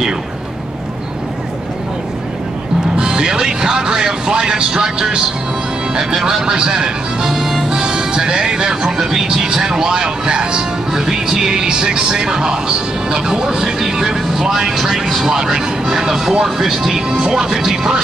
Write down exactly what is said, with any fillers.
you. The elite cadre of flight instructors have been represented. Today, they're from the B T ten Wildcats, the B T eighty-six Saberhawks, the four fifty-fifth Flying Training Squadron, and the four fifty-first